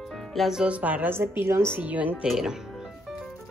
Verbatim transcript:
las dos barras de piloncillo entero.